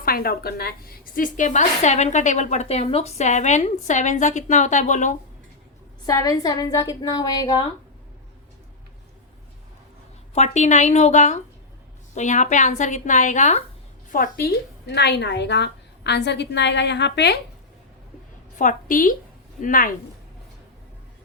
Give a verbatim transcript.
Find out करना है। इसके बाद सेवन का टेबल पढ़ते हैं हम लोग। सेवन सेवन जा कितना होता है बोलो, सेवन सेवन जा कितना होएगा, फोर्टी नाइन होगा। तो यहाँ पे आंसर कितना आएगा, फोर्टी नाइन आएगा। आंसर कितना आएगा यहाँ पे, फोर्टी नाइन।